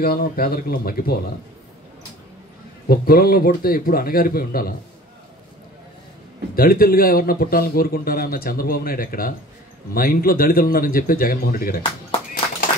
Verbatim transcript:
కాలం పేదరికంలో మగ్గిపోవాలా? ఒక కులంలో పుడితే ఎప్పుడు అణగారిపోయి ఉండాలా? దళితులుగా ఎవరన్నా పుట్టాలని కోరుకుంటారా అన్న చంద్రబాబు నాయుడు ఎక్కడ? మా ఇంట్లో దళితులు ఉన్నారని చెప్పి జగన్మోహన్ రెడ్డి గారు ఎక్కడ?